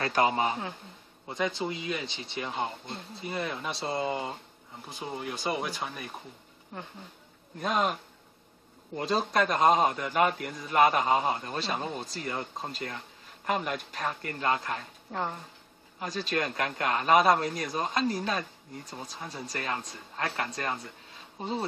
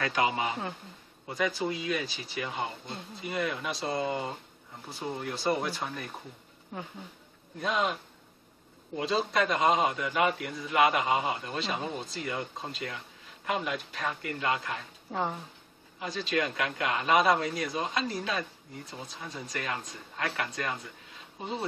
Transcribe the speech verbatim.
开刀吗？嗯，我在住医院期间哈，我因为我那时候很不舒服，有时候我会穿内裤。嗯哼，你看，我就盖得好好的，拉帘子拉得好好的，我想说我自己的空间啊，他们来就啪给你拉开。啊。他就觉得很尴尬，然后他们一念说啊，你那你怎么穿成这样子，还敢这样子？我说我。